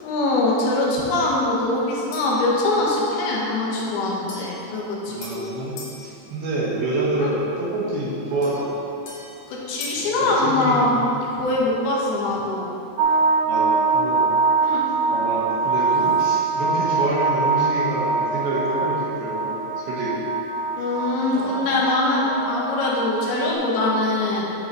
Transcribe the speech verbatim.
어 재료 추가하는 거 너무 비싸. 몇 천 원씩 해 하나 추가하는데. 그리고 아, 지금 요즘? 근데 여자들 떡볶이 좋아하나? 그치 싫어하는 사람 거의 못 봤어 나도. 아, 근데, 응. 아, 근데 그, 그렇게 좋아할 만한 음식인가라는 생각이 가끔씩 들어. 솔직히. 음 근데 나는 안 그래도 재료보다는